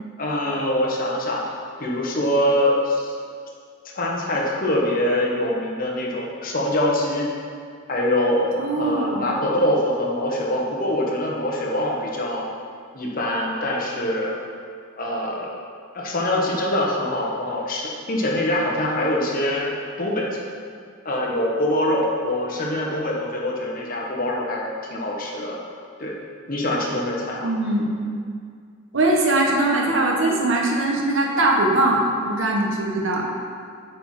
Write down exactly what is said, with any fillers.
呃，我想想，比如说川菜特别有名的那种双椒鸡，还有呃哦，麻婆豆腐和毛血旺。不过我觉得毛血旺比较一般，但是呃呃双椒鸡真的很好很好吃，并且那边好像还有一些东北菜，呃有锅包肉，我身边的东北同学都觉得那家锅包肉还挺好吃的。对，你喜欢吃东北菜吗？嗯，我也喜欢吃东北菜，我最喜欢吃的是那个大骨棒，不知道你知不知道？